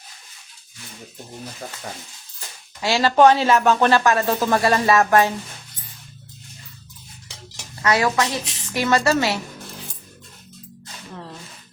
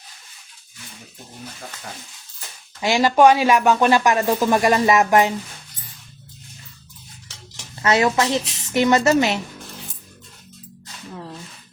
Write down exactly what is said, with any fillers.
Gusto ko masaktan. Ayan na po, anilabang ko na para daw tumagal ang laban. Ayaw pa hits kay madam eh.